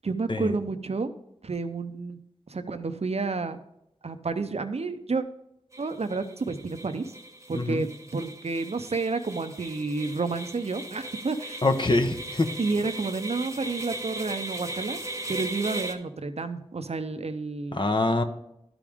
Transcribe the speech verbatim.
Yo me acuerdo Sí. mucho de un, o sea, cuando fui a, a París, yo- a mí, yo, yo, la verdad, subestimé París, Ujú. porque, porque, no sé, era como anti-romance yo, Ok. y era como de, no, París, la torre, ay, no, guácala, pero yo iba a ver a Notre Dame, o sea, el, el, Ah.